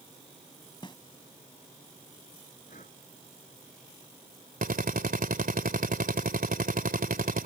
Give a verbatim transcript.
(no speech)